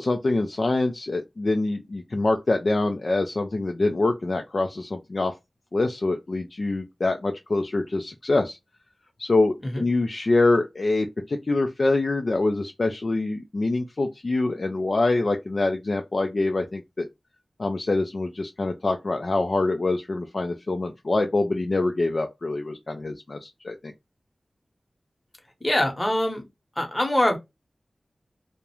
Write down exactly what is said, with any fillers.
something in science, eh, then you you can mark that down as something that didn't work, and that crosses something off the list, so it leads you that much closer to success. So, can Mhm. you share a particular failure that was especially meaningful to you and why? Like in that example I gave, I think that Thomas Edison was just kind of talking about how hard it was for him to find the filament for light bulb, but he never gave up, really, was kind of his message, I think. Yeah, um, I I'm more